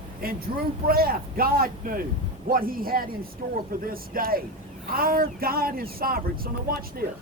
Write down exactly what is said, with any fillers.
and drew breath, God knew what He had in store for this day. Our God is sovereign. So now watch this.